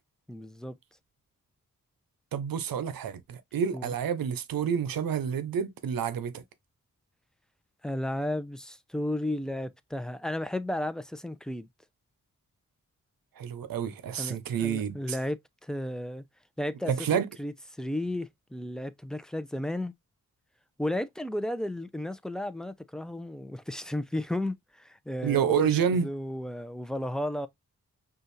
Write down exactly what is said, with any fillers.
بالظبط. طب بص هقول لك حاجه، ايه الالعاب الستوري مشابهه لريد اللي عجبتك؟ العاب ستوري لعبتها، انا بحب العاب اساسن كريد. حلو قوي انا اساسن انا كريد. لعبت لعبت بلاك اساسن فلاج. كريد ثري، لعبت بلاك فلاج زمان، ولعبت الجداد ال- الناس كلها عماله تكرههم وتشتم فيهم. لو اوريجينز اوريجين. وفالهالا.